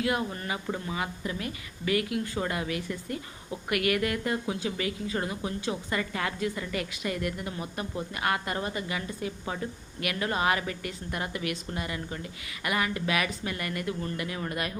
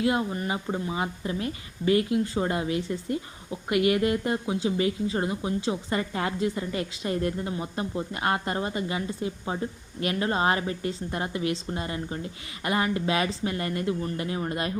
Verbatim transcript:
గా ఉన్నప్పుడు మాత్రమే బేకింగ్ సోడా వేసేసి ఒక ఏదైతే కొంచెం బేకింగ్ సోడా కొంచెం ఒకసారి ట్యాప్ చేశారంటే ఎక్స్ట్రా ఏదైతే మొత్తం పోతుంది. ఆ తర్వాత గంట సేపు పాటు ఎండలో ఆరబెట్టేసిన తర్వాత వేసుకున్నారనుకోండి, అలాంటి బ్యాడ్ స్మెల్ అనేది ఉండనే ఉండదు.